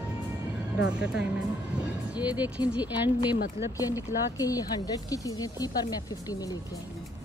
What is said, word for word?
रात का टाइम है ना। ये देखें जी, एंड में मतलब क्या निकला कि ये हंड्रेड की चीज़ें थी पर मैं फिफ्टी में लेके आई हूँ।